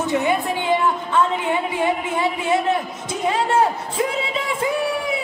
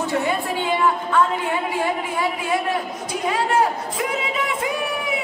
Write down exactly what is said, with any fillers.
Put your hands in the air, out in the air, in the air, in the air, in the air, to the hand, shoot it.